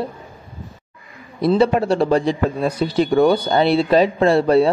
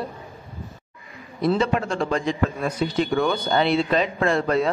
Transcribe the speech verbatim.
இந்த படத்தோட பட்ஜெட் பார்த்தீங்கன்னா சிக்ஸ்டி க்ரோஸ் அண்ட் இது கலெக்ட் பண்ணது பார்த்தீங்கன்னா